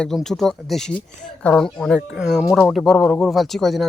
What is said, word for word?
একদম ছোট দেশি, কারণ অনেক মোটামুটি বড় বড় গরু ফালছি কয়দিন